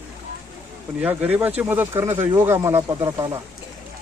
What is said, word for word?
पण या गरिबाची मदत करण्याचा योग आम्हाला पदरात आला.